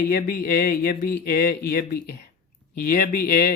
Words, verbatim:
ये भी ए, ये भी ए, ये भी ए, ये भी ए,